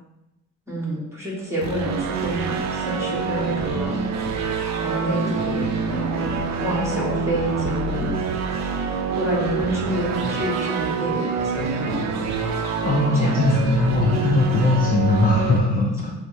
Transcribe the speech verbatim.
嗯，不是铁不能出嘛，算是跟那个呃内地汪小菲结婚，后来离婚之后又去剧组里结婚，哦，这样子。哇，那个不太行啊。